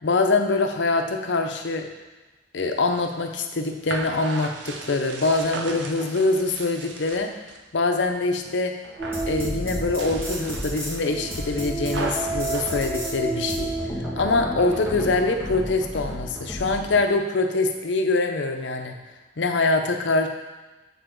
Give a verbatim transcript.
Bazen böyle hayata karşı e, anlatmak istediklerini anlattıkları, bazen böyle hızlı hızlı söyledikleri, bazen de işte e, yine böyle orta hızda bizim de eşlik edebileceğimiz hızda söyledikleri bir şey. Ama ortak özelliği protest olması. Şu ankilerde o protestliği göremiyorum yani. Ne hayata karşı